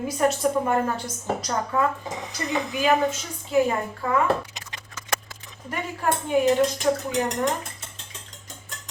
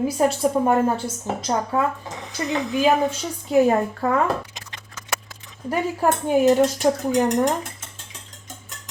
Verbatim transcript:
W miseczce po marynacie z kurczaka, czyli wbijamy wszystkie jajka, delikatnie je rozszczepujemy